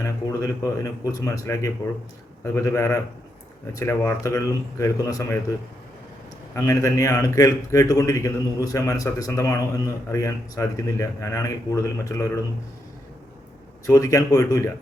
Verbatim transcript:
ഞാൻ കൂടുതലിപ്പോൾ ഇതിനെക്കുറിച്ച് മനസ്സിലാക്കിയപ്പോൾ അതുപോലെ വേറെ ചില വാർത്തകളിലും കേൾക്കുന്ന സമയത്ത് അങ്ങനെ തന്നെയാണ് കേൾ കേട്ടുകൊണ്ടിരിക്കുന്നത്. നൂറ് ശതമാനം സത്യസന്ധമാണോ എന്ന് അറിയാൻ സാധിക്കുന്നില്ല. ഞാനാണെങ്കിൽ കൂടുതൽ മറ്റുള്ളവരോടൊന്നും ചോദിക്കാൻ പോയിട്ടുമില്ല.